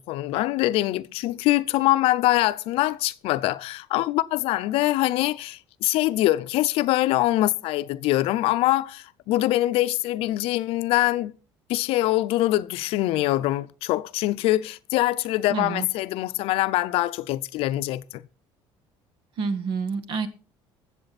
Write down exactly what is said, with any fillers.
konudan. Dediğim gibi çünkü tamamen de hayatımdan çıkmadı ama bazen de, hani, şey diyorum, "Keşke böyle olmasaydı." diyorum ama burada benim değiştirebileceğimden bir şey olduğunu da düşünmüyorum çok. Çünkü diğer türlü Hı devam hı. etseydi muhtemelen ben daha çok etkilenecektim. Hı hı. Ay